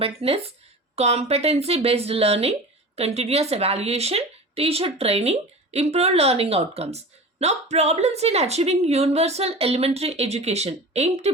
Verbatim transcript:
compactness, competency-based learning, continuous evaluation, teacher training, improved learning outcomes. Now, problems in achieving universal elementary education. Aim to